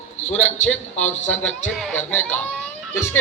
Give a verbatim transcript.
सुरक्षित और संरक्षित करने का इसके